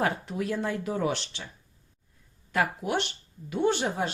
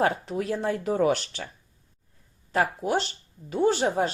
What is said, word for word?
вартує найдорожче. Також дуже важливо